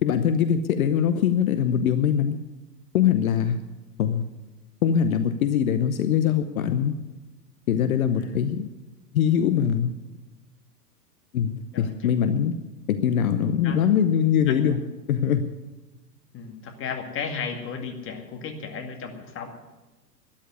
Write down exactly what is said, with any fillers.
thì bản thân cái việc chạy đấy nó khi nó lại là một điều may mắn, không hẳn là oh, không hẳn là một cái gì đấy nó sẽ gây ra hậu quả, đúng không? Kể ra đây là một cái hy hữu mà ừ, may mắn cách như nào nó cũng lắm như, như thế được. Ừ, thật ra một cái hay của đi chạy của cái chạy ở trong cuộc sống